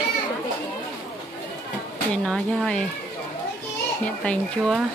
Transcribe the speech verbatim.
Thì nói cho hỏi hiện bánh chua